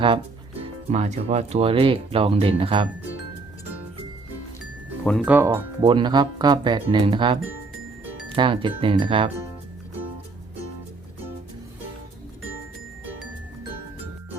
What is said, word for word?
ครับมาเฉพาะตัวเลขรองเด่นนะครับผลก็ออกบนนะครับเก้าแปดหนึ่งนะครับล่างเจ็ดหนึ่งนะครับ